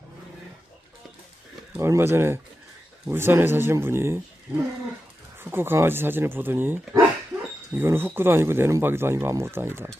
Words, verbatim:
얼마 전에 울산에 사시는 분이 후크 강아지 사진을 보더니 이거는 후크도 아니고 내눈박이도 아니고 아무것도 아니다.